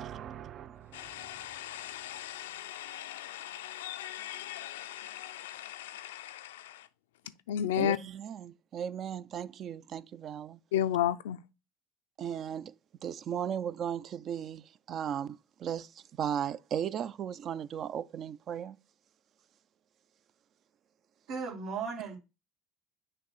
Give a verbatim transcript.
Amen. Amen. Amen. Thank you. Thank you, Vala. You're welcome. And this morning we're going to be um, blessed by Ada, who is going to do an opening prayer. Good morning.